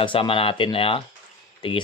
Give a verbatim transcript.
Nagsama natin na uh,